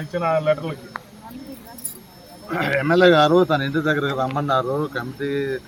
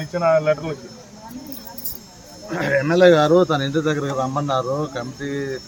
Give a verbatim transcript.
ఇచ్చిన లెటర్లకి ఎమ్మెల్యే గారు తన ఇంటి దగ్గరకు రమ్మన్నారు కమిటీ